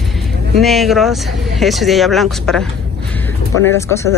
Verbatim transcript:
negros, esos de allá blancos para poner las cosas